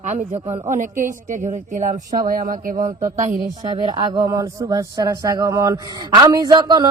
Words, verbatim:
আমি যখন অনেকে স্টেজে উঠছিলাম সবাই আমাকে বলতো তাহির সাহেবের আগমন, সুভাষ আগমন। আমি যখন